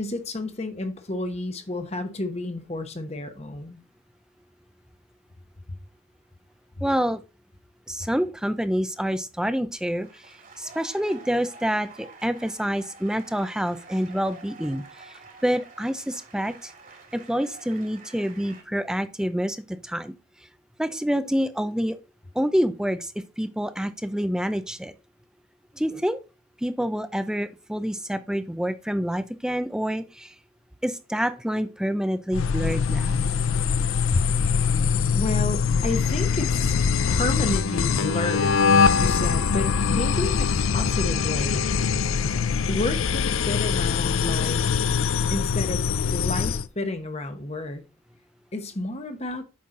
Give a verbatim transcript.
Is it something employees will have to reinforce on their own? Well, some companies are starting to, especially those that emphasize mental health and well being. But I suspect employees still need to be proactive most of the time. Flexibility only only works if people actively manage it. Do you think people will ever fully separate work from life again, or is that line permanently blurred now? Well, I think it's permanently blurred, as you said, but maybe in a positive way. Work can fit around life instead of life fitting around work. It's more about